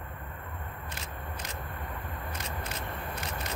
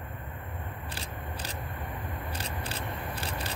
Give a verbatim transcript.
(no speech)